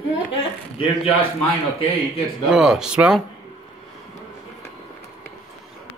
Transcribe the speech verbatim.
Give Josh mine, okay? He gets double. Oh, smell?